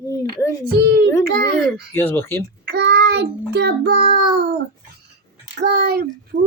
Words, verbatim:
Yaz bakayım. Kartabo. Karbu.